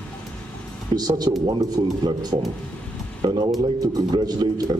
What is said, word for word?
is such a wonderful platform, and I would like to congratulate and